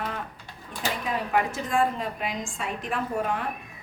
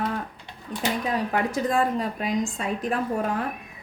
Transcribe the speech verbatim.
இத்தனைக்கு அவன் படிச்சுட்டு தான் இருங்க ஃப்ரெண்ட்ஸ், ஐடி தான் போகிறான்.